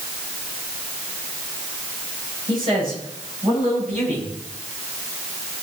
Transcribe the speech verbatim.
He says, what a little beauty.